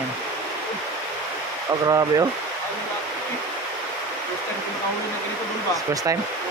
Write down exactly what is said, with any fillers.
Oh, grabe oh. First time.